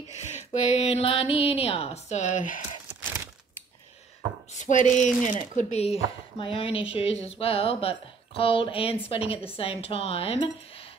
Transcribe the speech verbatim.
we're in La Nina, so sweating, and it could be my own issues as well, but cold and sweating at the same time.